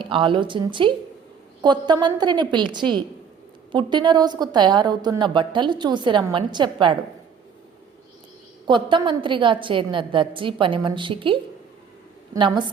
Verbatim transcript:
ఆలోచించి కొత్త మంత్రిని పిలిచి పుట్టినరోజుకు తయారవుతున్న బట్టలు చూసి రమ్మని చెప్పాడు. కొత్త మంత్రిగా చేరిన దర్జీ పని మనిషికి నమస్కారం